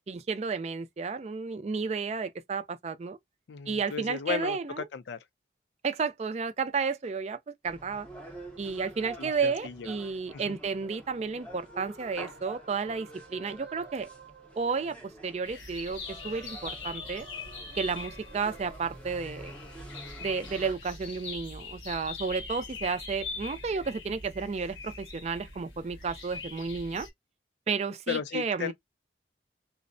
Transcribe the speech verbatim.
fingiendo demencia, no, ni ni idea de qué estaba pasando, y Ujú, al tú final decías: "Bueno, quedé, toca ¿no?". cantar. Exacto, o sea, canta esto, y yo ya, pues, cantaba. Y al final Muy quedé, sencillo. y entendí también la importancia de eso, toda la disciplina. Yo creo que hoy, a posteriori, te digo que es superimportante que la música sea parte de de de la educación de un niño. O sea, sobre todo si se hace no te digo que se tiene que hacer a niveles profesionales, como fue mi caso desde muy niña, pero sí Pero sí que, mm